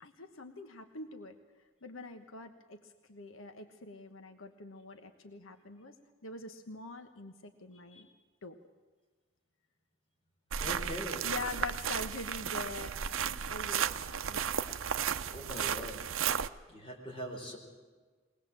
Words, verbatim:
I thought something happened to it. But when I got X-ray, uh, X-ray, when I got to know what actually happened was there was a small insect in my toe. Okay. Yeah, I got surgery there. I wait. Oh my god. You had to have a s-